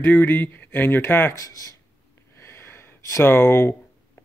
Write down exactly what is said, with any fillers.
duty and your taxes. So